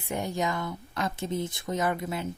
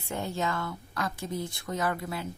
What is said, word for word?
से या आपके बीच कोई आर्गुमेंट